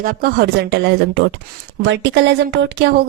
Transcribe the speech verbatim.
आपका horizontal एसिम्पटोट। Vertical एसिम्पटोट क्या होगा?